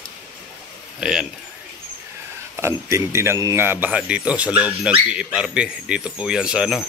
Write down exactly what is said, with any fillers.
Ayan. Ang tindi ng uh, baha dito sa loob ng B F R P. Dito po yan sa ano.